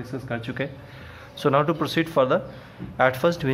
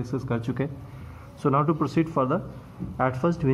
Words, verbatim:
Discuss कर चुके हैं. So now to proceed further, at first